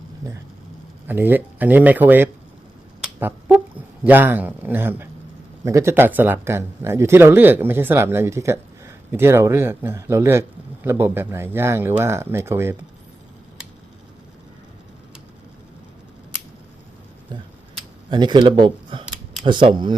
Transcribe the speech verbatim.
นะอันนี้อันนี้ไมโครเวฟปรับปุ๊บย่างนะครับมันก็จะตัดสลับกันนะอยู่ที่เราเลือกไม่ใช่สลับนะอยู่ที่อยู่ที่เราเลือกนะเราเลือกระบบแบบไหนย่างหรือว่าไมโครเวฟนะอันนี้คือระบบผสม